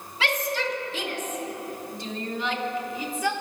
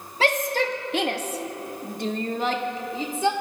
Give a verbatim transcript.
Mister Penis, do you like pizza?